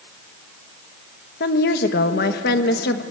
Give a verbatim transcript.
Some years ago, my friend Mister